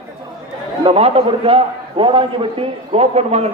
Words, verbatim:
இந்த மாட்டை முடிச்சா கோடாங்கி வெட்டி கோப்பன் மகன்